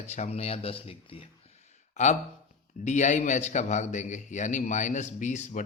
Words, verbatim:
अच्छा हमने यहाँ दस लिख दिया। अब डी आई में एच का भाग देंगे, यानी माइनस बीस बटे